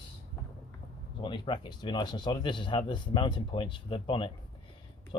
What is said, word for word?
I want these brackets to be nice and solid. This is how this is the mounting points for the bonnet.